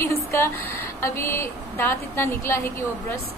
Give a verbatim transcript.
उसका अभी दांत इतना निकला है कि वो ब्रश